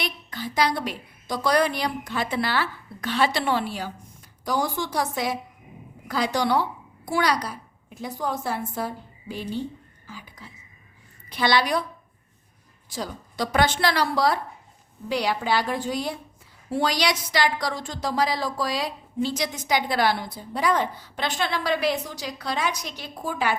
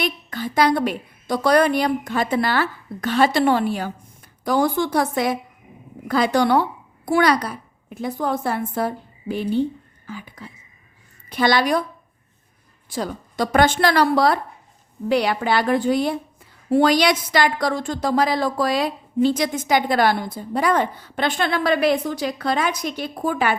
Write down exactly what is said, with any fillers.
એક ઘાતાંક બે, તો કયો નિયમ? ઘાતના ઘાતનો નિયમ. તો હું શું થશે? ઘાતોનો ગુણાકાર, એટલે શું આવશે આન્સર? બેની આઠ ઘાત. ખ્યાલ આવ્યો? ચલો, તો પ્રશ્ન નંબર બે આપણે આગળ જોઈએ. હું અહીંયા જ સ્ટાર્ટ કરું છું, તમારે લોકોએ નીચેથી સ્ટાર્ટ કરવાનું છે, બરાબર? પ્રશ્ન નંબર બે શું છે? ખરા છે કે ખોટા